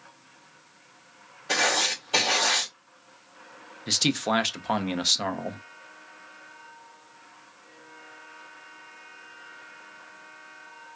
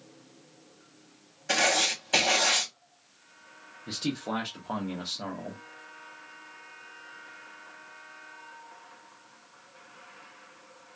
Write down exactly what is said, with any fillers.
His teeth flashed upon me in a snarl.